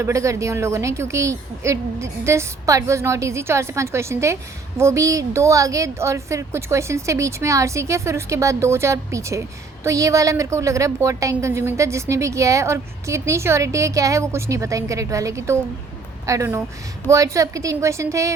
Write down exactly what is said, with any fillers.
गड़बड़ कर दिया उन लोगों ने, क्योंकि it this part was not easy. चार से पाँच क्वेश्चन थे, वो भी दो आगे और फिर कुछ क्वेश्चन थे बीच में आरसी के, फिर उसके बाद दो चार पीछे। तो ये वाला मेरे को लग रहा है बहुत टाइम कंज्यूमिंग था जिसने भी किया है, और कितनी श्योरिटी है क्या है वो कुछ नहीं पता इनकरेक्ट वाले की। तो I don't know. Word swap के तीन क्वेश्चन थे,